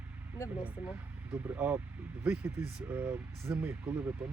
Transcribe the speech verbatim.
Не вносимо. Добре, а вихід із е, зими, коли ви плануєте?